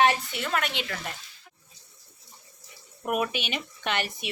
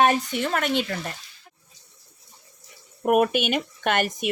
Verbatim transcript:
കാൽസ്യവും അടങ്ങിയിട്ടുണ്ട്. പ്രോട്ടീനും കാൽസ്യവും